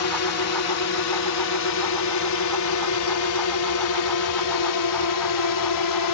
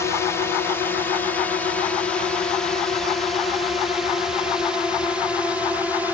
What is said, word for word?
(no speech)